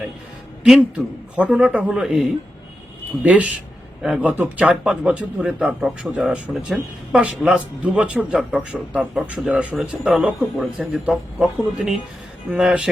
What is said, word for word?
কিন্তু ঘটনাটা হলো এই, বেশ গত চার পাঁচ বছর ধরে তার টকশো যারা শুনেছেন বা লাস্ট দু বছর যার টকশো তার টকশো যারা শুনেছেন তারা লক্ষ্য করেছেন যে কখনো তিনি